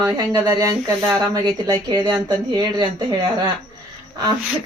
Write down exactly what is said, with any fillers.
ಹೆಂಗದಾರಿ uncle ಆರಾಮಾಗೈತಿಲ್ಲ ಕೇಳಿದೆ ಅಂತಂದು ಹೇಳ್ರಿ ಅಂತ ಹೇಳ್ಯಾರ.